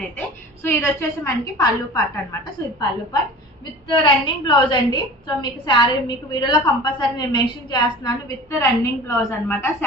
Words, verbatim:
అయితే సో ఇది వచ్చేసి మనకి పళ్ళు పార్ట్ అనమాట. సో ఇది పళ్ళు పార్ట్ విత్ రన్నింగ్ బ్లౌజ్ అండి. సో మీకు శారీ మీకు వీడియోలో కంపల్సరీ నేను మెన్షన్ చేస్తున్నాను విత్ రన్నింగ్ బ్లౌజ్ అనమాట.